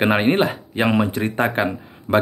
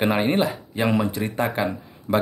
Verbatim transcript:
Kanal inilah yang menceritakan